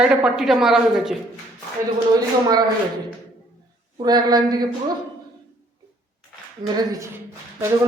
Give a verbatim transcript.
সাইডে পাট্টিটা মারা হয়ে গেছে, এই দেখুন ওইদিকেও মারা হয়ে গেছে, পুরো এক লাইন দিকে পুরো মেরে দিচ্ছি। এই দেখুন